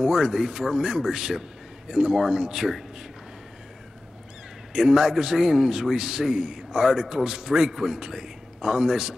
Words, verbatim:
worthy for membership in the Mormon Church. In magazines, we see articles frequently on this